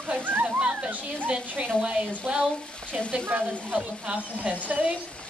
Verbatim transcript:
close to her mum, but she has been Trina away as well. She has big brothers to help look after her too.